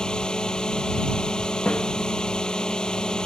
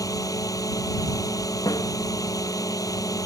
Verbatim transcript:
(no speech)